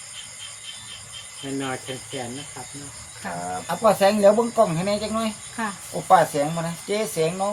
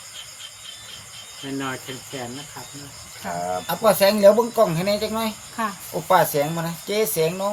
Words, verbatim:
แม่นอยแขนๆนะครับเนาะครับเอาป้าแสงเหลียวเบิ่งกล้องให้แน่จักหน่อยค่ะโอ้ป้าแสงมานะเจ๊แสงน้อง